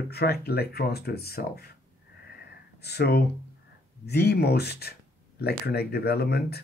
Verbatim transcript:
attract electrons to itself. So the most electronegative element